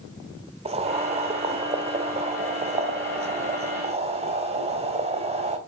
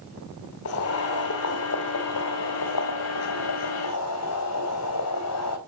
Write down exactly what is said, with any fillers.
(no speech)